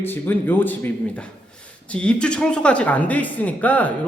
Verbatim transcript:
집은 요 집입니다. 지금 입주 청소가 아직 안 돼 있으니까